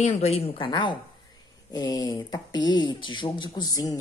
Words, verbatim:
Vendo aí no canal é, tapete, jogo de cozinha.